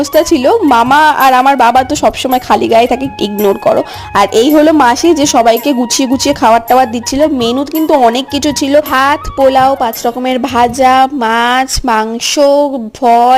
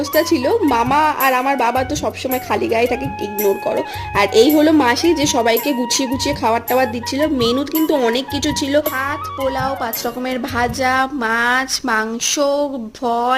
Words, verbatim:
অবস্থা ছিল। মামা আর আমার বাবা তো সবসময় খালি গায়ে থাকে, ইগনোর করো। আর এই হলো মাসি, যে সবাইকে গুছিয়ে গুছিয়ে খাবার টাবার দিচ্ছিল। মেনু কিন্তু অনেক কিছু ছিল, ভাত, পোলাও, পাঁচ রকমের ভাজা, মাছ, মাংস, ফল,